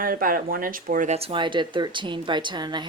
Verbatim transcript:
At about a one inch border, that's why I did thirteen by ten and a